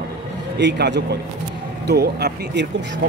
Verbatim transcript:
এই কাজও করে। তো আপনি এরকম সব